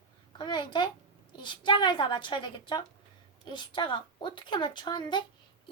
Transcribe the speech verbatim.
그러면 이제 이 십자가를 다 맞춰야 되겠죠? 이 십자가 어떻게 맞춰? 하는데